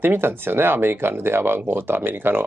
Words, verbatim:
てみたんですよね。アメリカの電話番号とアメリカの